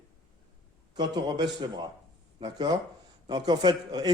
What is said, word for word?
quand on rebaisse le bras. D'accord? Donc en fait,